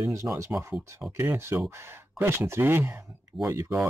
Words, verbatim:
It's not as muffled. Okay, so question three, what you've got